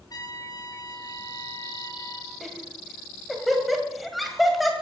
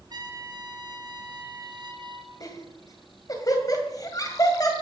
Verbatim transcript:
(no speech)